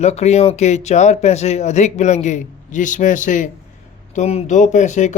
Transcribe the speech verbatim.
लकड़ियों के चार पैसे अधिक मिलेंगे, जिसमें से तुम दो पैसे का